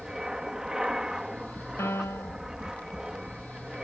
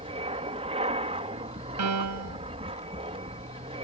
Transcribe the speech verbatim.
(no speech)